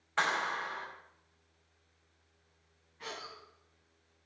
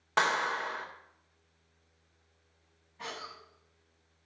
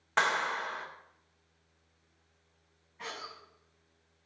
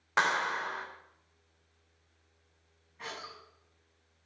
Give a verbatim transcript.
(no speech)